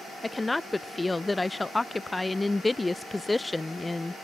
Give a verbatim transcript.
I cannot but feel that I shall occupy an invidious position in